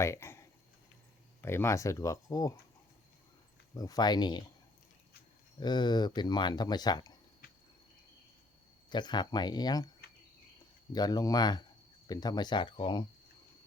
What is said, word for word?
ไปไปมาสะดวกโอ้เบิ่งไฟนี่เออเป็นม่านธรรมชาติจะหักใหม่อีหยังย้อนลงมาเป็นธรรมชาติของ